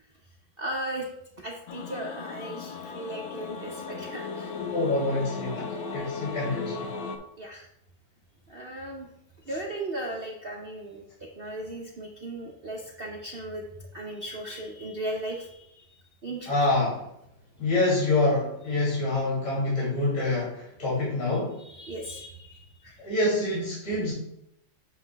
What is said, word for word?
Uh, as a teacher, I feel like giving respect. Oh, obviously, yeah. Yes, you can proceed. Yeah. Um, do you think, uh, like, I mean, technology is making less connection with, I mean, social in real life? In short, Ah, yes, you are. Yes, you have come with a good uh, topic now. yes. Yes, it's kids